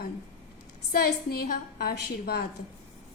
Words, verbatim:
सस्नेह आशीर्वाद।